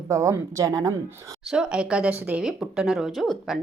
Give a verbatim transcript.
ఉద్భవం జననం. సో ఏకాదశి దేవి పుట్టినరోజు ఉత్పన్నం